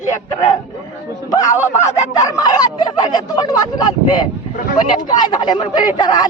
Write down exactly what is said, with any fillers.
लेकर भाव माझ्या धर्म तोंड वाचू लागते पण काय झाले म्हणून विचारा